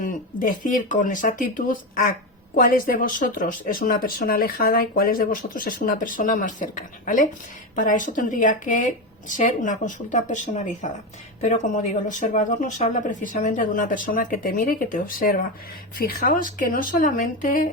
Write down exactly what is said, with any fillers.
decir con exactitud a cuáles de vosotros es una persona alejada y cuáles de vosotros es una persona más cercana, ¿vale? Para eso tendría que ser una consulta personalizada, pero como digo, el observador nos habla precisamente de una persona que te mira y que te observa. Fijaos que no solamente